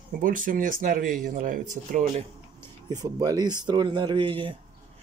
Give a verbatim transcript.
Больше всего мне с Норвегии нравятся тролли. И футболист тролль Норвегии.